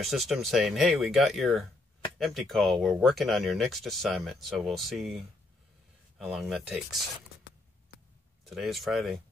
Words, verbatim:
system saying, hey, we got your empty call. We're working on your next assignment. So we'll see how long that takes. Today is Friday.